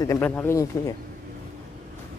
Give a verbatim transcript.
Tempranarnya ini ya.